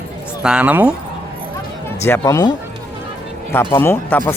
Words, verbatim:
స్నానము, జపము, తపము, తపస్సు